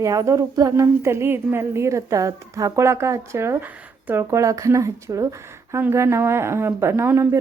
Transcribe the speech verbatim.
ಯಾವುದೋ ರೂಪದಾಗ ನನ್ನ ತಲೆ ಇದ್ಮೇಲೆ ನೀರು ಹಾಕೊಳಕ್ಕೆ ಹಚ್ಚೇಳು ತೊಳ್ಕೊಳಕನ ಹಚ್ಚೇಳು ಹಂಗೆ ನಾವು ಬ ನಾವು ನಂಬಿ